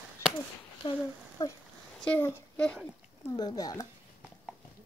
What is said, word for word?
Ôi, chết rồi, chết rồi, chết rồi, lừa đảo lắm.